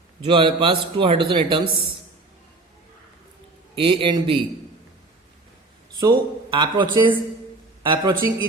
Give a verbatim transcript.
જો હવે pass two hydrogen atoms A and B. So approaches approaching